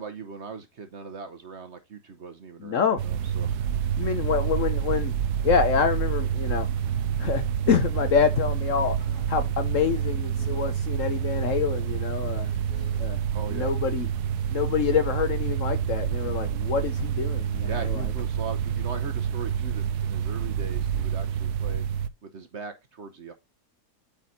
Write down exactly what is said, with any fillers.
about you, but when I was a kid, none of that was around. Like YouTube wasn't even around. No. So. I mean, when, when, when, yeah, I remember, you know, my dad telling me all how amazing it was seeing Eddie Van Halen, you know. Uh, uh, oh, yeah. Nobody, nobody had ever heard anything like that. And they were like, what is he doing? You yeah, know, he like, influenced a lot of people. You know, I heard a story, too, that in his early days, he would actually play with his back towards the